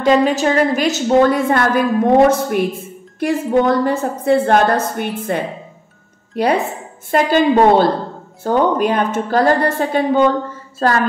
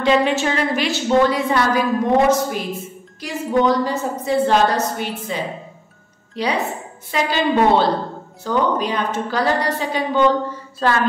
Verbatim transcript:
Tell me children, which bowl is having more sweets? किस bowl में सबसे ज़्यादा sweets है? Yes, second bowl. So we have to color the second bowl. So I am